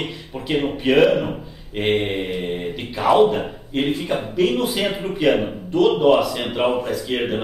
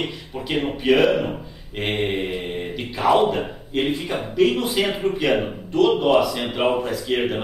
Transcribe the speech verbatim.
porque no piano é, de cauda, ele fica bem no centro do piano, do dó central para a esquerda,